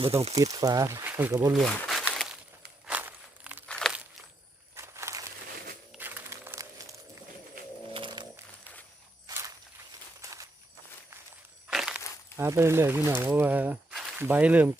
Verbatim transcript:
ไม่ต้องปิดฝามันกับบนหลวงหาไปเรื่อยๆพี่น้องเพราะว่าใบเริ่ม